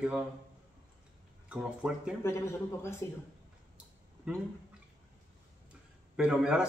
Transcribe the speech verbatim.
Quedó como fuerte. Pero también son un poco ácidos. ¿Mm? Pero me da la